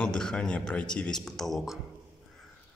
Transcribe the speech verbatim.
Дыхание пройти весь потолок.